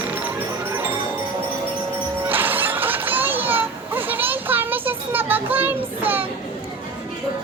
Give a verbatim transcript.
Şu renk karmaşasına bakar mısın?